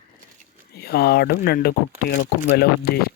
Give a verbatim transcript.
ഈ ആടും രണ്ട് കുട്ടികൾക്കും വില ഉദ്ദേശിക്കുന്നത്